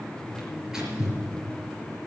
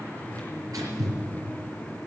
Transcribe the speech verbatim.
(no speech)